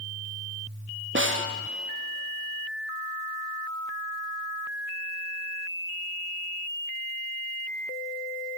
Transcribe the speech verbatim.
(no speech)